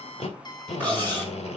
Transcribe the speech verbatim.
(no speech)